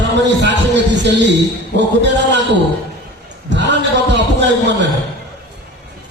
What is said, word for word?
సాక్ష్యంగా తీసుకెళ్లి ఓ కుబేరా నాకు ధనాన్ని కొంత అప్పుగా ఇవ్వమన్నాడు.